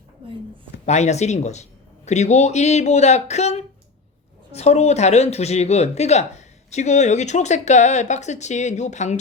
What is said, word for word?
마이너스. 마이너스 일인 거지. 그리고 일보다 큰 서로 다른 두 실근. 그러니까 지금 여기 초록 색깔 박스 친 요 방